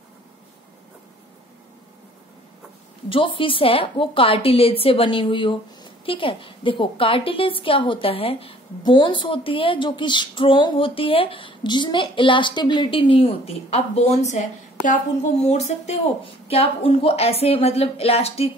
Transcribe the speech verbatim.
जो फिश है वो कार्टिलेज से बनी हुई हो। ठीक है, देखो कार्टिलेज क्या होता है, बोन्स होती है जो कि स्ट्रोंग होती है, जिसमें इलास्टिबिलिटी नहीं होती। अब बोन्स है, क्या आप उनको मोड़ सकते हो? क्या आप उनको ऐसे मतलब इलास्टिक